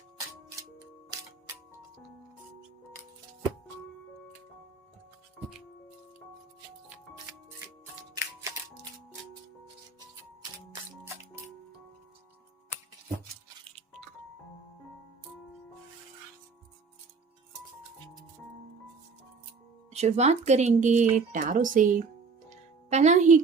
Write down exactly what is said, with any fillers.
शुरुआत करेंगे टैरो से। पहला ही